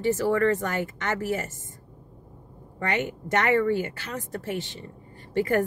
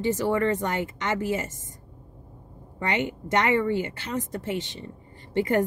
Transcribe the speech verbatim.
disorders like I B S, right? Diarrhea, constipation, because